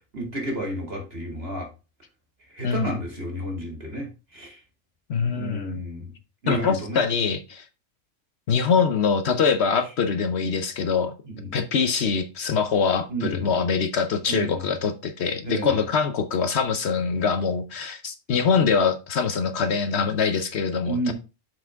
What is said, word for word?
売っていけばいいのかっていうのが下手なんですよ、うん、日本人ってね。うん、でも確かに日本の例えばアップルでもいいですけど、うん、ピーシー スマホはアップルもアメリカと中国が取ってて、うん、で今度韓国はサムスンがもう日本ではサムスンの家電ないですけれども、うん